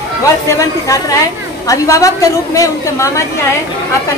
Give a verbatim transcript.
वर्ग सेवन की छात्रा है। अभिभावक के रूप में उनके मामा जी आए। आपका